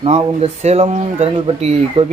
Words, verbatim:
நான் உங்கள் சேலம் கருங்கல்பட்டி கோபி.